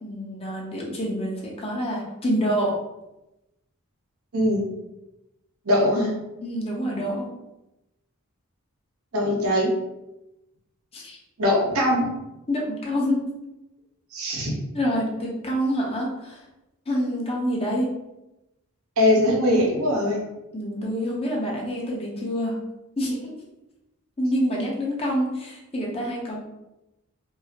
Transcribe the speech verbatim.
Ừm, ờ, điểm truyền mình sẽ có là trình độ. Ừ, độ hả? Ừm, đúng rồi, độ. Độ gì trời? Độ công. Độ công. Rồi từ công hả? Ừm, công gì đây? Ê, tôi thấy nguy hiểm quá bà ơi. Ừm, tôi không biết là bà đã nghe từ này chưa, nhưng mà nhắc đến công thì người ta hay có